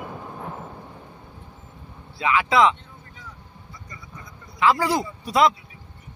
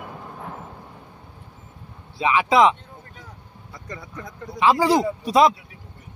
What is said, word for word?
आटा थांब ना तू तू थांब